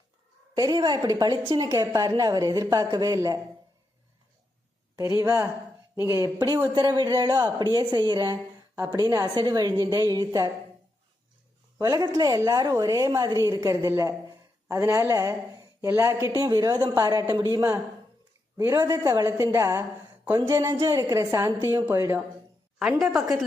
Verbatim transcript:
பெரியவா இப்படி பளிச்சுன்னு கேட்பாருன்னு அவர் எதிர்பார்க்கவே இல்லை. பெரியவா, நீங்கள் எப்படி உத்தரவிடுறாளோ அப்படியே செய்கிறேன் அப்படின்னு அசடு வழிஞ்சுட்டே இழுத்தார். உலகத்தில் எல்லாரும் ஒரே மாதிரி இருக்கிறது இல்லை, அதனால எல்லார்கிட்டையும் விரோதம் பாராட்ட முடியுமா? விரோதத்தை வளர்த்துண்டா கொஞ்ச நஞ்சம் இருக்கிற சாந்தியும் போயிடும். அண்ட பக்கத்தில்